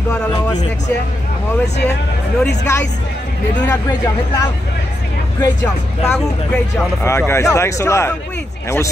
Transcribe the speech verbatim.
God allow us next year. I'm always here. I know these guys. They're doing a great job. Hitler, great job. Fagu, great job. All right, guys. Yo, thanks a lot. And we'll